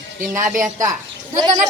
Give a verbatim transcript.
તે ના બેસતા